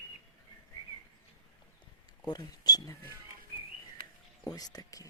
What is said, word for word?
коричневий. Ось такий.